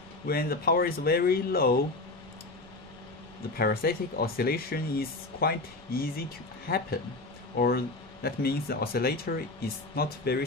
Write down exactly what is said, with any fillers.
When the power is very low, the parasitic oscillation is quite easy to happen, or that means the oscillator is not very